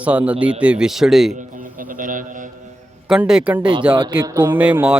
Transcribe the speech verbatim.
ਸਾ ਨਦੀ ਤੇ ਵਿਛੜੇ, ਕੰਢੇ ਕੰਢੇ ਜਾ ਕੇ ਕੁੰਮੇ ਮਾਂ